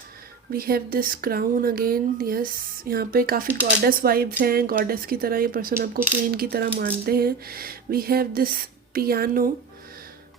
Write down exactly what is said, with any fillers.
We have this crown again. Yes, यहाँ पे काफ़ी गॉडेस वाइब्स हैं, गॉडेस की तरह ये पर्सन आपको क्वीन की तरह मानते हैं। We have this piano